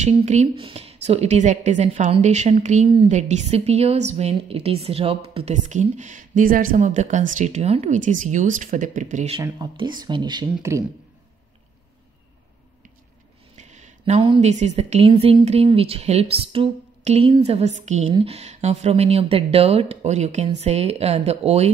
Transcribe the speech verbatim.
cream. So it is act as a foundation cream that disappears when it is rubbed to the skin. These are some of the constituents which is used for the preparation of this vanishing cream. Now this is the cleansing cream which helps to cleanse our skin uh, from any of the dirt, or you can say uh, the oil